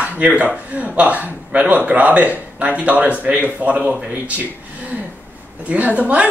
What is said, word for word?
Here we go. Well, Red One, grab it. ninety dollars, very affordable, very cheap. Do you have the money?